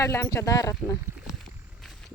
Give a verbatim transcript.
काढलं आमच्या दारात ना